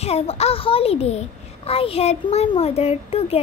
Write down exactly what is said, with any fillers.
have a holiday. I helped my mother to get